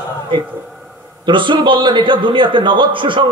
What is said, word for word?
রাসূল বললেন এটা দুনিয়াতে নগদ সুসংবাদ।